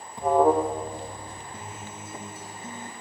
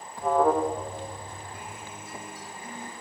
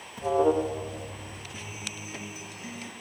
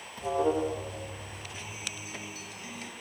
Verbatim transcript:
(no speech)